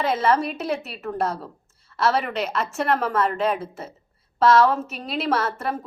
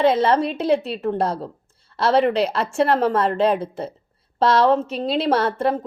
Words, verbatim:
എല്ലാം വീട്ടിലെത്തിയിട്ടുണ്ടാകും അവരുടെ അച്ഛനമ്മമാരുടെ അടുത്ത്. പാവം കിങ്ങിണി മാത്രം